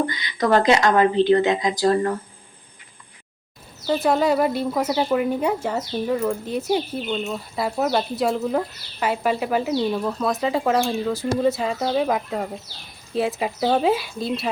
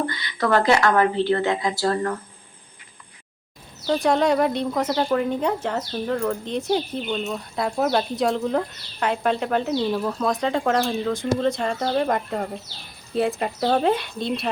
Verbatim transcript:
তোমাকে আমার ভিডিও দেখার জন্য। তো চলো এবার ডিম কষাটা করে নিই। যা সুন্দর রোদ দিয়েছে কি বলবো। তারপর বাকি জলগুলো পাইপ পাল্টে পাল্টে নিয়ে নেবো। মশলাটা করা হয়নি, রসুনগুলো ছাড়াতে হবে, বাটতে হবে, পেঁয়াজ কাটতে হবে, ডিম ছাড়া